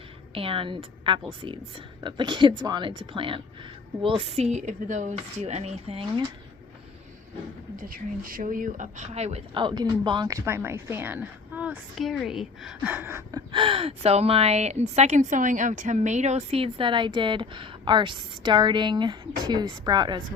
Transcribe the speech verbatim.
and apple seeds that the kids wanted to plant. We'll see if those do anything. I'm to try and show you up high without getting bonked by my fan. Oh, scary. So my second sowing of tomato seeds that I did are starting to sprout as